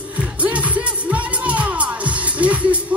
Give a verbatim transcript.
This is my Lord. This is